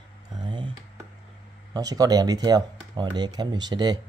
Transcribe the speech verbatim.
Đấy. Nó sẽ có đèn đi theo. Rồi để cắm điều xê đê.